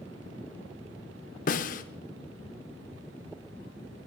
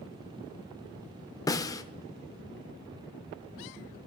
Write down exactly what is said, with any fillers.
(no speech)